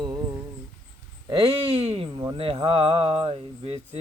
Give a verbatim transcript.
এই মনে হয় বেঁচে